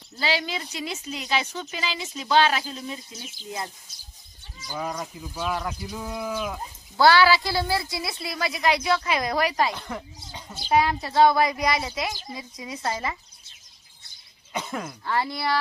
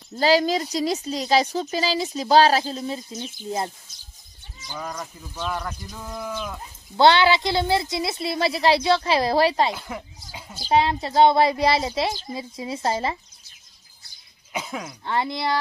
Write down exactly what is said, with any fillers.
लय मिरची निसली, काय सोपी नाही निसली. बारा किलो मिरची निसली आज. बारा किलो बारा किलो बारा किलो मिरची निसली म्हणजे काय जोक आहे होय ताई. काय आमच्या जाऊबाई बी आले ते मिरची निसायला. आणि